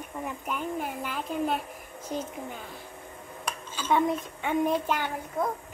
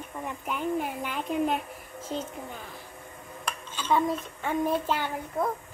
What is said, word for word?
और अब टाइम ना लाके मैं शीत में अब हम इस हमने चावल को